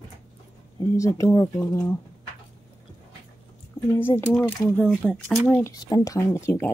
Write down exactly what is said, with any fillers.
It is adorable though. It is adorable though, but I wanted to spend time with you guys.